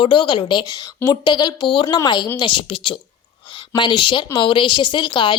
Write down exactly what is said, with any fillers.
ഡോഡോകളുടെ മുട്ടകൾ പൂർണ്ണമായും നശിപ്പിച്ചു. മനുഷ്യർ മൗറീഷ്യസിൽ കാലു